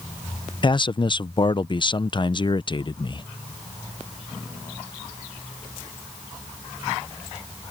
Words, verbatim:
Passiveness of Bartleby sometimes irritated me.